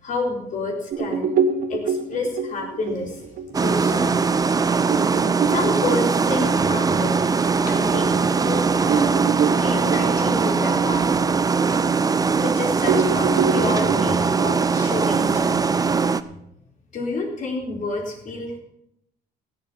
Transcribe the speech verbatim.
How birds can express happiness. Some birds sing when they feel writing to them, which is such a pure way of showing love. Do you think birds feel